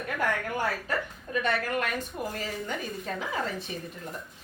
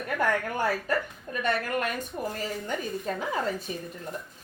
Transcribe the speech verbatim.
ഒക്കെ ഡയഗണലായിട്ട് ഒരു diagonal lines form ചെയ്യുന്ന രീതിക്കാണ് അറേഞ്ച് ചെയ്തിട്ടുള്ളത്.